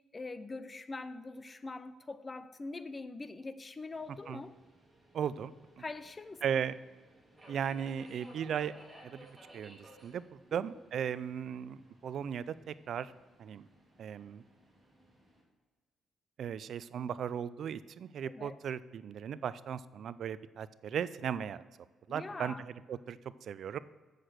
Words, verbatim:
eee, görüşmen, buluşman, toplantın, ne bileyim, bir iletişimin Hı oldu hı. mu? Oldu. Paylaşır mısın? Eee, yani, eee, bir ay ya da bir buçuk ay öncesinde burada, emm, Polonya'da tekrar, hani, emm eee, şey, sonbahar olduğu için Harry Evet. Potter filmlerini baştan sona, böyle, birkaç kere sinemaya soktular. Ben de Ya! Harry Potter'ı çok seviyorum.